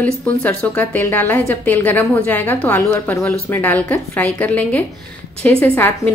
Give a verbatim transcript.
Spoon सरसों का तेल डाला है। जब तेल गर्म हो जाएगा तो आलू और परवल उसमें डालकर फ्राई कर लेंगे। छह से सात मिनट